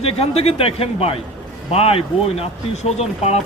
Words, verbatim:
যেখান থেকে দেখেন ভাই ভাই বোন আত্মীয় স্বজন পাড়া